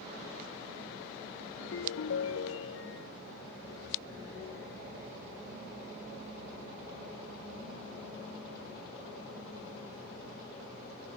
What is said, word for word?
(no speech)